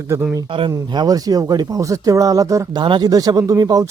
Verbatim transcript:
तुम्ही, कारण ह्या वर्षी अवघडी पाऊसच तेवढा आला तर धानाची दशा पण तुम्ही पाहू